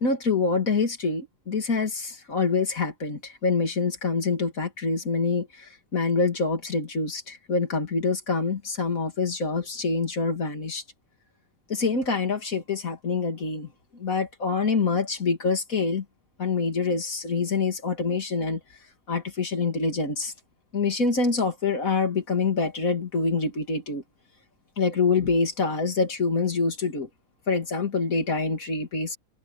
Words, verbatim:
No, throughout the history, this has always happened. When machines comes into factories, many manual jobs reduced. When computers come, some office jobs changed or vanished. The same kind of shift is happening again, but on a much bigger scale. One major is, reason is automation and artificial intelligence. Machines and software are becoming better at doing repetitive, like rule based tasks that humans used to do. For example, data entry, basic